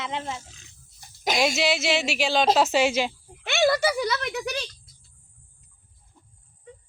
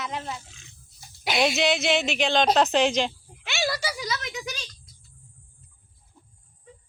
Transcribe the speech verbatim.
এই যে এই যে এদিকে লড়তাছে এই যে এই লড়তাছে লাফাইতাছে রে